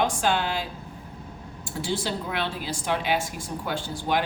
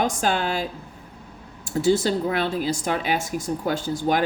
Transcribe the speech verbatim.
outside, do some grounding, and start asking some questions. Why